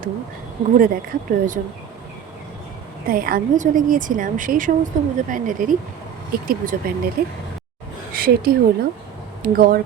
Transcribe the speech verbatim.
তো ঘুরে দেখা প্রয়োজন। তাই আমিও চলে গিয়েছিলাম সেই সমস্ত পুজো প্যান্ডেলেরই একটি পুজো প্যান্ডেলে, সেটি হলো গড়